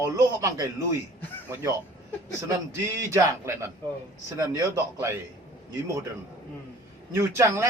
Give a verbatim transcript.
Lo bang kai lui mo nyo senan di jang klenan senan yo dok klai yi modern nyu chang